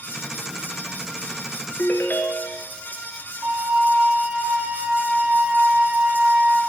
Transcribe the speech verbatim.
(no speech)